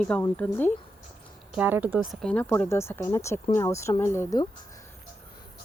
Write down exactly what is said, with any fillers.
గా ఉంటుంది. క్యారెట్ దోసకైనా పొడి దోసకైనా చట్నీ అవసరమే లేదు.